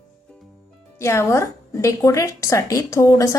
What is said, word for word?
यावर डेकोरेटसाठी थोडंसं